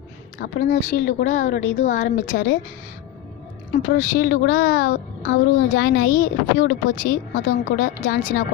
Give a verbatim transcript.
அப்புறம் தான் ஷீல்டு கூட அவரோட இது ஆரம்பித்தார். அப்புறம் ஷீல்டு கூட அவரும் ஜாயின் ஆகி ஃபியூடு போச்சு மற்றவங்க கூட, ஜான்சினா கூட.